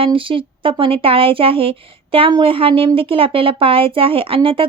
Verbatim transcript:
निश्चितपणे टाळायचे आहे। त्यामुळे हा नेम देखील आपल्याला पाळायचा आहे, अन्यथा